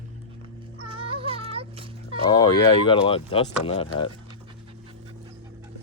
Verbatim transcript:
Oh yeah, you got a lot of dust on that hat.